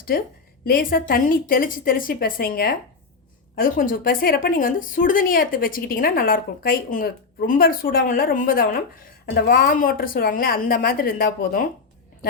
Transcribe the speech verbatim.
First லேசாக தண்ணி தெளித்து தெளித்து பிசைங்க. அது கொஞ்சம் பிசைகிறப்ப நீங்கள் வந்து சுடுதண்ணியாக வச்சுக்கிட்டிங்கன்னா நல்லாயிருக்கும். கை உங்கள் ரொம்ப சூடாகவும் இல்லை ரொம்ப தாவணும், அந்த வார்ம் வாட்டர் சொல்லுவாங்களே அந்த மாதிரி இருந்தால் போதும்.